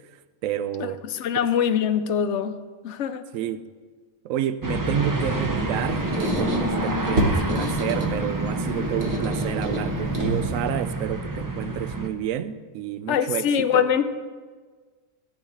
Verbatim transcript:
Pero Suena pues muy bien todo. sí. Oye, me tengo que retirar, eh, tengo unos pendientes por hacer, pero ha sido todo un placer hablar contigo, Sara. Espero que te encuentres muy bien y Ay, mucho sí, éxito. igualmente.